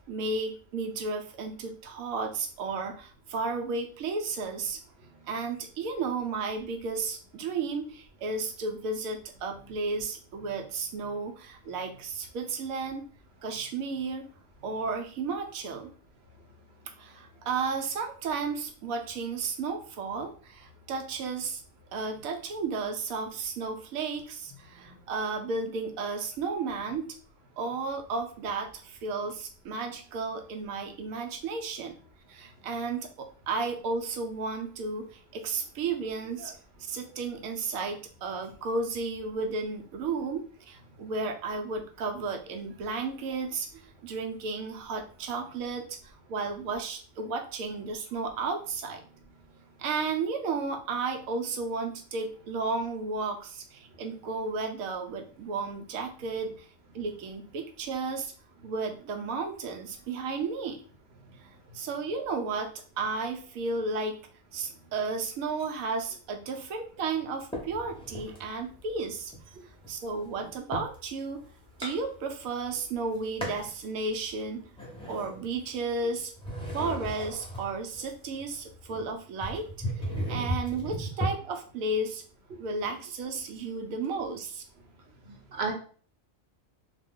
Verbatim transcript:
make me drift into thoughts or faraway places. And you know, my biggest dream is to visit a place with snow like Switzerland, Kashmir, or Himachal. Uh, sometimes watching snowfall touches uh, touching the soft snowflakes, uh, building a snowman, all of that feels magical in my imagination. And I also want to experience sitting inside a cozy wooden room where I would covered in blankets, drinking hot chocolate while wash- watching the snow outside. And you know, I also want to take long walks in cold weather with warm jacket, clicking pictures with the mountains behind me. So, you know what? I feel like s- uh, snow has a different kind of purity and peace. So, what about you? Do you prefer snowy destination or beaches, forests, or cities full of light? And which type of place relaxes you the most? I